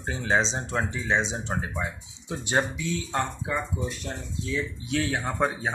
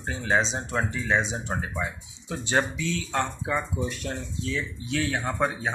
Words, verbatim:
Less than twenty less than twenty five. तो जब भी आपका क्वेश्चन ये ये यहाँ पर यहाँ